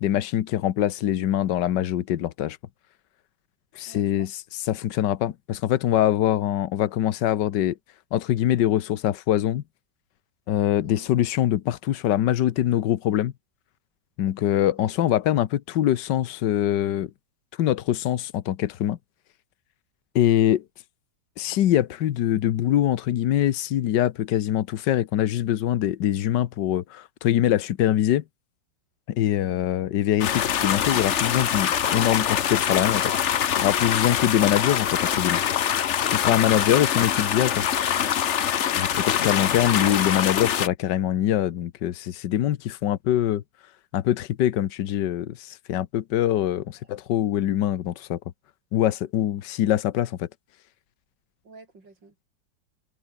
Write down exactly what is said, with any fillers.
des machines qui remplacent les humains dans la majorité de leurs tâches, quoi. C'est, ça fonctionnera pas. Parce qu'en fait, on va avoir un- on va commencer à avoir des, entre guillemets, des ressources à foison, euh, des solutions de partout sur la majorité de nos gros problèmes. Donc, euh, en soi, on va perdre un peu tout le sens, euh, tout notre sens en tant qu'être humain. Et s'il y a plus de, de boulot, entre guillemets, si l'I A peut quasiment tout faire et qu'on a juste besoin des, des humains pour, euh, entre guillemets, la superviser et, euh, et vérifier que tout est bien fait, il y aura plus besoin d'une énorme quantité de salariés, en fait. Il y aura plus besoin que des managers, en fait, entre guillemets. On sera un manager et son équipe d'I A, quoi. Donc, peut-être qu'à long terme, le, le manager sera carrément une I A. Donc, euh, c'est c'est des mondes qui font un peu, un peu triper, comme tu dis. euh, ça fait un peu peur. euh, on sait pas trop où est l'humain dans tout ça, quoi. Ou, à sa- ou s'il a sa place, en fait. Ouais, complètement.